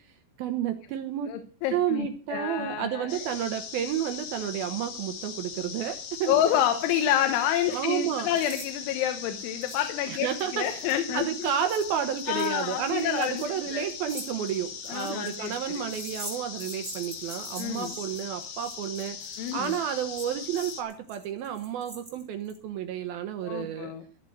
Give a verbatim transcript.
கன்னத்தில் முத்தமிட்டா அது வந்து தன்னோட பெண் வந்து தன்னுடைய அம்மாக்கு முத்தம் கொடுக்கறது. ஓஹோ அப்படிங்களா? நான் எனக்கு இது தெரியாம போச்சு. இந்த பாட்டு நான் கேட்டேன். அது காதல் பாடல் கிடையாது. ஆனா நீங்க அது கூட ரிலேட் பண்ணிக்க முடியும். ஒரு கணவன் மனைவியாவும் அதை ரிலேட் பண்ணிக்கலாம். அம்மா பொண்ணு அப்பா பொண்ணு. ஆனா அது ஒரிஜினல் பாட்டு பாத்தீங்கன்னா அம்மாவுக்கும் பெண்ணுக்கும் இடையிலான ஒரு